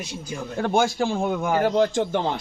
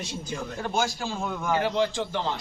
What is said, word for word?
কিনতে হবে। এটা বয়স কেমন হবে ভাই? এটা বয়স চোদ্দ মাস।